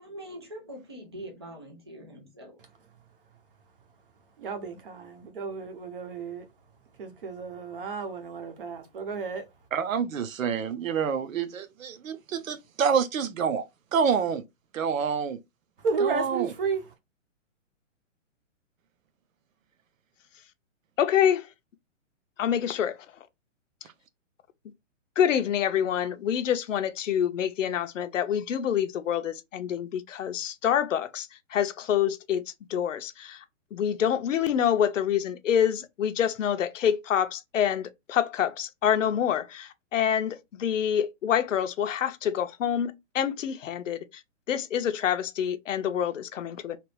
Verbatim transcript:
I mean, Triple P did volunteer himself. Y'all be kind. But go ahead. We'll go ahead. Because cause, uh, I wouldn't let her pass. But go ahead. I'm just saying, you know, it, it, it, it, it, Dallas, just go on. Go on. Go on. The harassment's free. Okay. I'll make it short. Good evening, everyone. We just wanted to make the announcement that we do believe the world is ending because Starbucks has closed its doors. We don't really know what the reason is. We just know that cake pops and pup cups are no more. And the white girls will have to go home empty-handed. This is a travesty and the world is coming to an